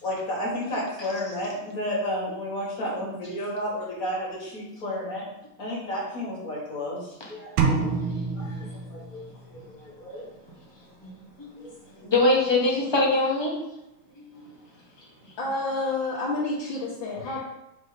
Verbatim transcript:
Like the, I think that clarinet that um, we watched that one video about where the guy had the cheap clarinet. I think that came with white gloves. Dwayne, did you start again with me? Uh, I'm gonna need you to say it.